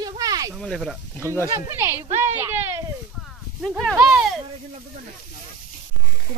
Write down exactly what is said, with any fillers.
Namaleefra.